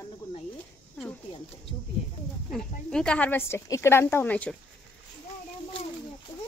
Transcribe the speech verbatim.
అనుకున్నాయి చూపి అంతే చూపి ఇంకా హార్వెస్ట్ ఇక్కడంతా ఉన్నాయి చూడు